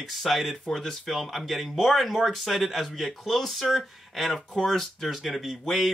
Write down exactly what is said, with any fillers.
excited for this film. I'm getting more and more excited as we get closer, and of course there's going to be way